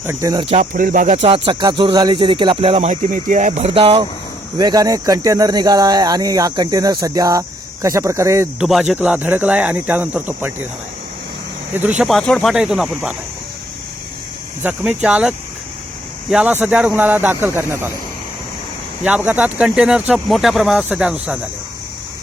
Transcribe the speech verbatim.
कंटेनरच्या पुढील भागाचा चक्काचूर झाल्याची देखील आपल्याला माहिती मिळते आहे। भरधाव वेगाने कंटेनर निघाला आहे आणि हा कंटेनर सध्या कशा प्रकारे दुभाजकला धडकला आहे आणि त्यानंतर तो पलटी झाला आहे। हे दृश्य पाचवड फाटा इथून आपण पाहत आहे। जखमी चालक याला सध्या रुग्णालयात दाखल करण्यात आले। या अपघातात कंटेनरचं मोठ्या प्रमाणात सध्या नुकसान झाले।